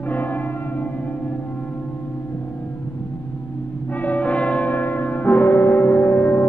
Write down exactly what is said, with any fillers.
(no speech)